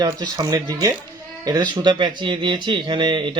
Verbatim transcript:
হচ্ছে সামনের দিকে, এটাতে সুতা পেঁচিয়ে দিয়েছি। এখানে এটা